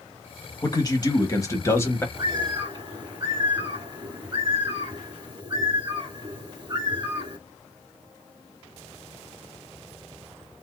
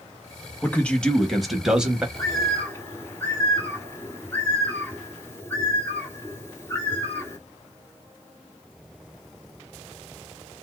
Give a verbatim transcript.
What could you do against a dozen ba-